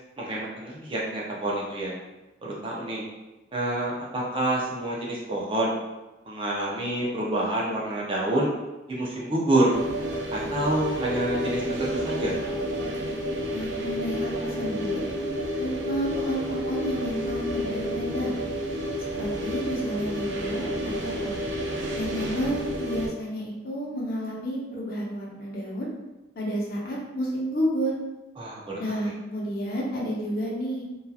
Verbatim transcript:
menghemat energi ya ternyata pohon itu ya. Baru tahu nih. Eee, apakah semua jenis pohon mengalami perubahan warna daun di musim gugur atau hanya jenis tertentu saja? Hmm, beberapa saja. Memang pohon-pohon yang memang berbeda-beda, seperti misalnya anggrek atau oak, yang memang biasanya itu mengalami perubahan warna daun pada saat musim gugur. Wah, baru tahu Nah, nih. kemudian ada juga nih